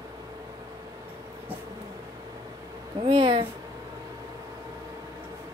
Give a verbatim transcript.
Come here.